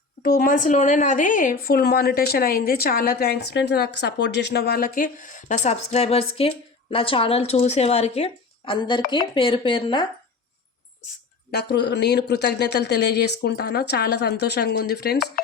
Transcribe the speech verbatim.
Two మంత్స్లోనే నాది full మానిటేషన్ అయింది. చాలా థ్యాంక్స్ ఫ్రెండ్స్, నాకు సపోర్ట్ చేసిన వాళ్ళకి, నా సబ్స్క్రైబర్స్కి, నా ఛానల్ చూసేవారికి అందరికీ పేరు పేరున నాకు నేను కృతజ్ఞతలు తెలియజేసుకుంటాను. చాలా సంతోషంగా ఉంది ఫ్రెండ్స్.